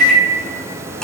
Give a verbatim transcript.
(no speech)